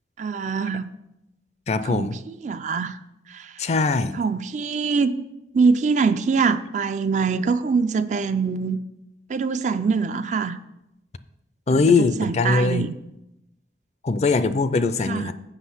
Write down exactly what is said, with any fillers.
อ่าของครับผมพี่เหรอใช่ของพี่มีที่ไหนที่อยากไปไหมก็คงจะเป็นไปดูแสงเหนือค่ะเอ้ยอยากจะดูเหมือนกันแสงใต้เลยผมก็อยากจะพูดไปดูแสงเหนือค่ะ